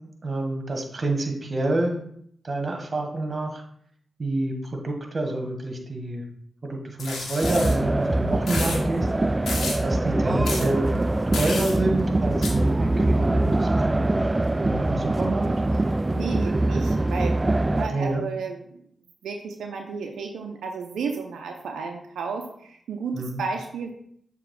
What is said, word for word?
ähm, dass prinzipiell deiner Erfahrung nach die Produkte, also wirklich die Produkte vom Erzeuger, wenn du auf den Wochenmarkt gehst, dass die tendenziell teurer sind als so 'n äquivalentes Produkt im Supermarkt? Wesentlich, weil man also, Ja. äh, wirklich, wenn man die region also saisonal vor allem kauft 'n gutes Mhm. Beispiel